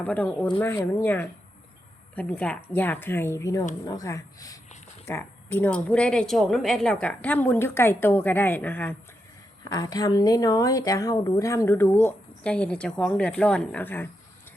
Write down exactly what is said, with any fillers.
บ่ต้องโอนมาให้มันยากเพิ่นกะอยากให้พี่น้องเนาะค่ะกะพี่น้องผู้ใดได้โชคน้ำแอดแล้วกะทำบุญอยู่ไกลโตก็ได้นะคะอ่าทำน้อยๆแต่เฮาดูทำดูๆจะเห็นเจ้าของเดือดร้อนนะคะ